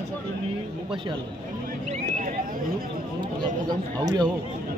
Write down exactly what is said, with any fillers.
मी उपाशी आलो म्हणून जाऊन खाऊया हो.